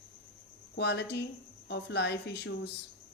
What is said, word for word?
quality of life issues.